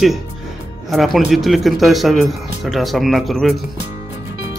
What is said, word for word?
Are आपण जितले केनता हिसाब सेटा सामना करबे।